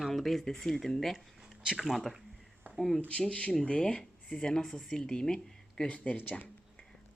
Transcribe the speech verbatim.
Kanlı bezle sildim ve çıkmadı. Onun için şimdi size nasıl sildiğimi göstereceğim.